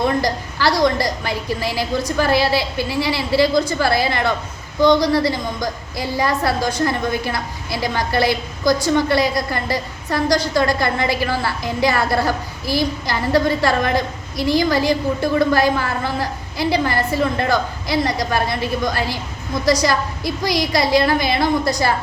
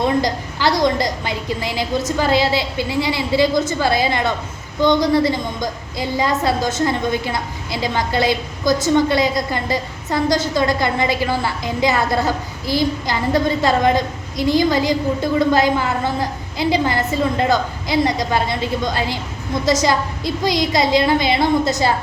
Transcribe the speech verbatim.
ഉണ്ട്. അതുകൊണ്ട് മരിക്കുന്നതിനെക്കുറിച്ച് പറയാതെ പിന്നെ ഞാൻ എന്തിനെക്കുറിച്ച് പറയാനാടോ? പോകുന്നതിന് മുമ്പ് എല്ലാ സന്തോഷവും അനുഭവിക്കണം. എൻ്റെ മക്കളെയും കൊച്ചുമക്കളെയൊക്കെ കണ്ട് സന്തോഷത്തോടെ കണ്ണടയ്ക്കണമെന്നാണ് എൻ്റെ ആഗ്രഹം. ഈ അനന്തപുരി തറവാട് ഇനിയും വലിയ കൂട്ടുകുടുംബമായി മാറണമെന്ന് എൻ്റെ മനസ്സിലുണ്ടടോ എന്നൊക്കെ പറഞ്ഞുകൊണ്ടിരിക്കുമ്പോൾ അനി, മുത്തശ്ശ ഇപ്പോൾ ഈ കല്യാണം വേണോ മുത്തശ്ശ?